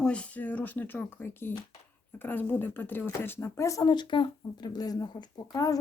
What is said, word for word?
Ось рушничок, який якраз буде патріотична писаночка. Приблизно хоч покажу.